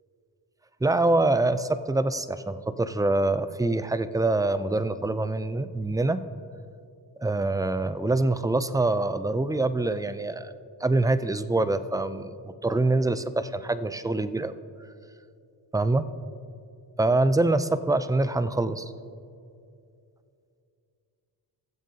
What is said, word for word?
لا، هو السبت ده بس عشان خاطر آه، في حاجة كده مديرنا طالبها من مننا، آه، ولازم نخلصها ضروري قبل يعني قبل نهاية الأسبوع ده، فمضطرين ننزل السبت عشان حجم الشغل كبير أوي. فاهمة؟ فنزلنا السبت بقى عشان نلحق نخلص.